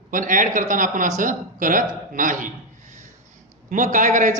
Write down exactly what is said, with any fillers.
पण ऍड करताना आपण असं करत नाही. मग काय करायचं,